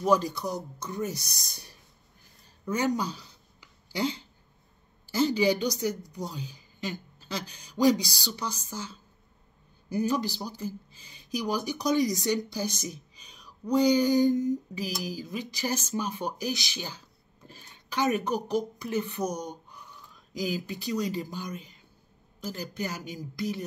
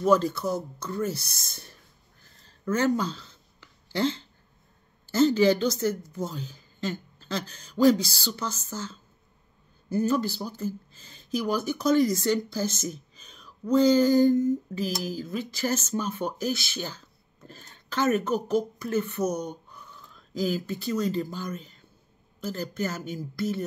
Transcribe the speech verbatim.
what they call grace. Rema, eh? Eh? The Edo State boy, eh? When be superstar, not be small thing. He was equally the same person when the richest man for Asia carry go go play for in Pikin when they marry, when they pay him in billions.